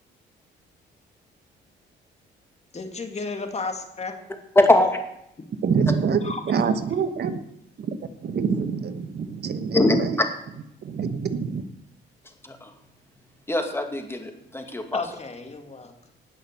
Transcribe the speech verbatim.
Did you get it, Apostle? Uh-oh. Yes, I did get it. Thank you, Apostle. Okay, you're welcome.